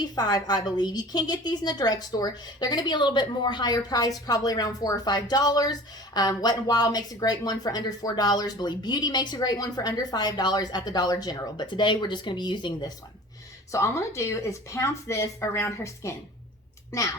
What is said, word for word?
five, I believe. You can get these in the drugstore. They're going to be a little bit more higher price, probably around four or five dollars. Um, Wet n Wild makes a great one for under four dollars. Believe Beauty makes a great one for under five dollars at the Dollar General. But today we're just going to be using this one. So all I'm going to do is pounce this around her skin. Now,